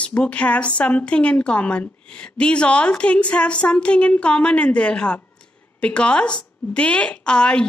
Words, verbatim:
book have something in common. These all things have something in common in their heart because they are